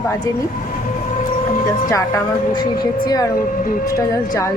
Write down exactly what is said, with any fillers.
বাজেনি। আমি জাস্ট চাটা আমার বসে এসেছি আর ওর দুধটা জাস্ট জাল